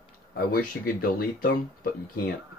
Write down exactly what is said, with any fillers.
I wish you could delete them, but you can't.